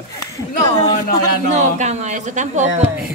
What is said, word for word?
No, no, no. No, cama, eso tampoco.